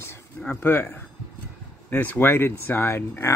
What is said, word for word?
I put this weighted side out.